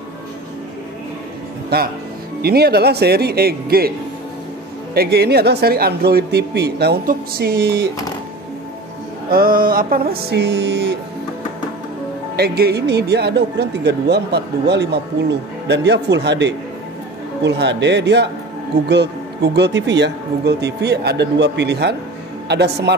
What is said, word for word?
Nah, ini adalah seri E G. E G ini adalah seri Android T V. Nah, untuk si uh, apa namanya si E G ini dia ada ukuran tiga puluh dua, empat puluh dua, lima puluh dan dia Full H D. Full H D, dia Google Google T V ya. Google T V ada dua pilihan, ada Smart